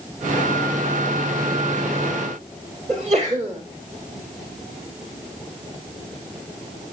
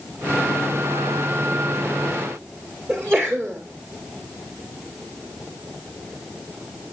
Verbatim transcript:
(no speech)